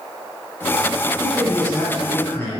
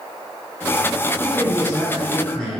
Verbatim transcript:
What was that?